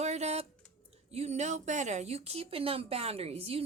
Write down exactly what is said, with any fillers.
Word up. You know better. You keeping them boundaries. You